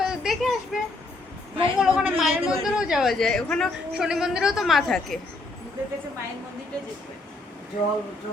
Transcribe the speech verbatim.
দেখে আসবে। মঙ্গল ওখানে মায়ের মন্দিরেও যাওয়া যায়, ওখানে শনি মন্দিরেও তো মা থাকে। মায়ের মন্দিরটা যেতে জল